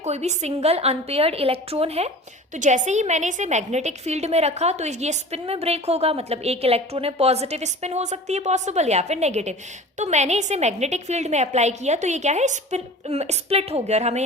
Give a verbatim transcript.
कोई भी single unpaired electron है, तो जैसे ही मैंने इसे मैग्नेटिक फील्ड में रखा तो ये स्पिन में ब्रेक होगा, मतलब एक इलेक्ट्रॉन में पॉजिटिव स्पिन हो सकती है पॉसिबल या फिर नेगेटिव। तो मैंने इसे मैग्नेटिक फील्ड में अप्लाई किया तो ये क्या है, स्पिन स्प्लिट हो गया और हमें